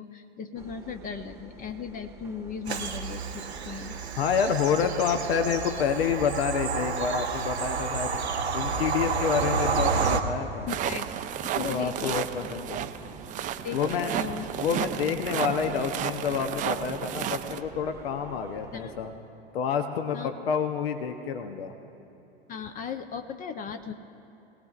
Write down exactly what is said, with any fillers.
जिसमें थोड़ा-सा डर लगे, ऐसी टाइप की मूवीज़ मुझे बड़ी अच्छी लगती हैं। हाँ यार, हॉरर तो आप शायद मेरे को पहले भी बता रहे थे, एक बार आपने बताया था शायद इंसीडियस के बारे में मेरे को आपने बताया था, कि वो वो आपको देखी है बहुत मैंने, पसंद है। वो देखी मैं है मैंने। वो मैं देखने वाला ही था उस दिन जब आपने बताया था ना, बट मेरे को थोड़ा काम आ गया था ऐसा। तो आज तो मैं हाँ, पक्का वो मूवी देख के रहूँगा। हाँ, आज और पता है रात